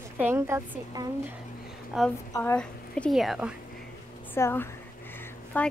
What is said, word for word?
thing, that's the end of our video. So